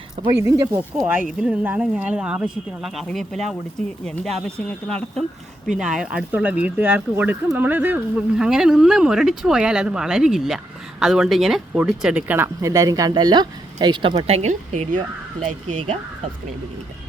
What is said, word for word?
അപ്പോൾ ഇതിൻ്റെ പൊക്കമായി. ഇതിൽ നിന്നാണ് ഞാൻ ആവശ്യത്തിനുള്ള കറിവേപ്പില ഒടിച്ച് എൻ്റെ ആവശ്യങ്ങൾക്ക് നടത്തും, പിന്നെ അടുത്തുള്ള വീട്ടുകാർക്ക് കൊടുക്കും. നമ്മളിത് അങ്ങനെ നിന്ന് മുരടിച്ചു പോയാൽ അത് വളരുകയില്ല. അതുകൊണ്ട് ഇങ്ങനെ ഒടിച്ചെടുക്കണം. എല്ലാവരും കണ്ടല്ലോ. ഇഷ്ടപ്പെട്ടെങ്കിൽ വീഡിയോ ലൈക്ക് ചെയ്യുക, സബ്സ്ക്രൈബ് ചെയ്യുക.